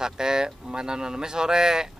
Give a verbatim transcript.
pakai mana namanya sore.